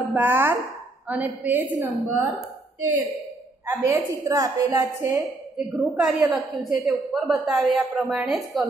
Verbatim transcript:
बार અને page number તેર આ બે ચિત્ર આપેલા છે જે ગૃહ કાર્ય લખ્યું છે તે ઉપર બતાવ્યા પ્રમાણે જ